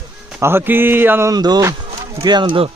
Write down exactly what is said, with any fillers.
আহ কি আনন্দ, কি আনন্দ।